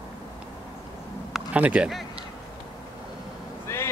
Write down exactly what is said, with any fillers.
And again.